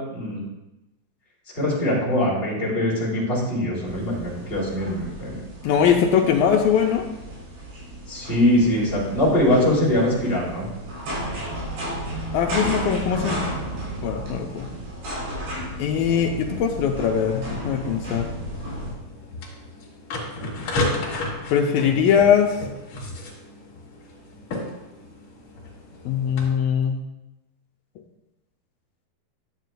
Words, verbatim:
Mm. Es que respirar como Darth Vader debe ser bien fastidioso, ¿no? Imagínate que vas en el... eh, No, y está todo quemado ese güey, ¿no? Sí, sí, exacto. No, pero igual solo sería respirar, ¿no? Ah, ¿cómo, cómo, cómo hacen? Bueno, no lo puedo. Eh, yo te puedo hacer otra vez, voy a pensar. ¿Preferirías... Mm,